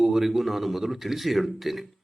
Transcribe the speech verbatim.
ವರೆಗೂ ನಾನು ಮೊದಲು ತಿಳಿಸಿ ಹೇಳುತ್ತೇನೆ.